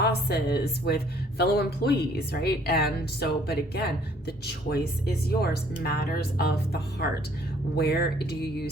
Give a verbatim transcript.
bosses, with fellow employees, right? And so, but again, the choice is yours. Matters of the heart. Where do you